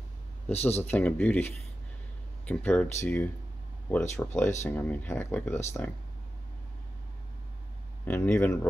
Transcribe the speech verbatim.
this is a thing of beauty compared to what it's replacing. I mean, heck, look at this thing. And even